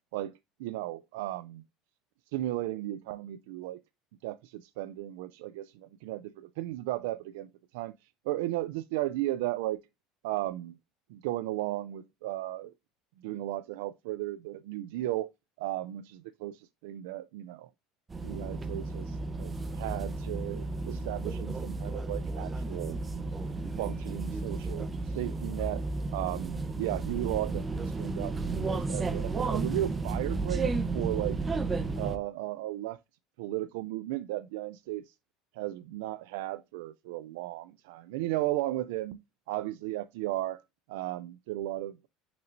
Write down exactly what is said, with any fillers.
like, you know, um, stimulating the economy through like deficit spending, which I guess, you know, you can have different opinions about that, but again, for the time, or, you know, just the idea that like, um, going along with, uh, doing a lot to help further the New Deal, um, which is the closest thing that, you know, the United States has, has had to establishing some kind of like actual functioning social safety net. Um, yeah, Huey Long and Christine got one seven one. A real firefight for like uh, a, a left political movement that the United States has not had for for a long time. And you know, along with him, obviously F D R um, did a lot of